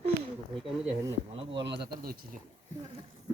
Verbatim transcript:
हे काय म्हणजे हे नाही मला बोलणार तर दोची